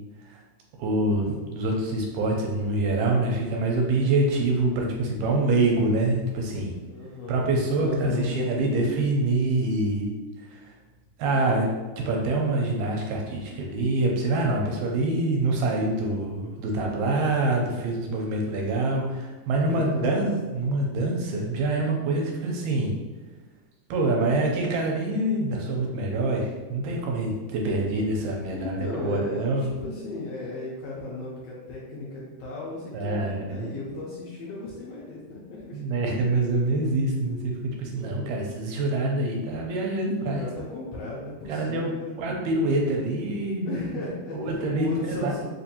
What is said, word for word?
o, dos outros esportes no geral, né? Fica mais objetivo para, tipo assim, para um leigo, né? Tipo assim, para a pessoa que tá assistindo ali definir. Ah, tipo, até uma ginástica artística ali, é possível, ah, não, a pessoa ali não saiu do, do tablado, fez os movimentos legal, mas numa dança, numa dança já é uma coisa que você fica assim, pô, mas aquele cara ali dançou muito melhor, não tem como ele ter perdido essa medalha Não, agora, é, é não. tipo assim, é, aí o cara fala, não, porque a técnica e tal, não sei o quê. É, Aí eu que tô assistindo, eu gostei mais desse, né? né, mais ou menos isso, né? Você fica tipo assim, não, cara, esses jurados aí tá viajando O cara demais, tá cara. comprado, não é O cara deu possível, né? quatro piruetas ali, outra O ali, outro sei só, lá.